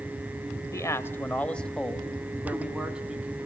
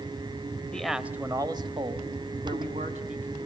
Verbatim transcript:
He asked, when all was told, where we were to be